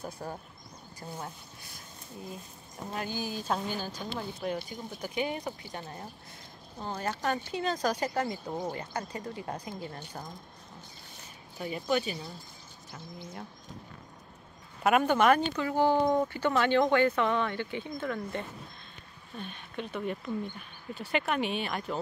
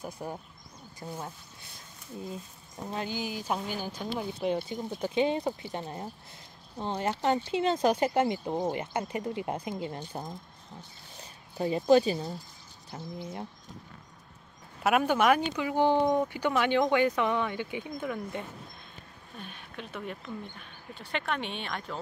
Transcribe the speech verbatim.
있어서 정말 이 정말 이 장미는 정말 이뻐요. 지금부터 계속 피잖아요. 어, 약간 피면서 색감이 또 약간 테두리가 생기면서 어, 더 예뻐지는 장미예요. 바람도 많이 불고 비도 많이 오고 해서 이렇게 힘들었는데 아, 그래도 예쁩니다. 그죠? 색감이 아주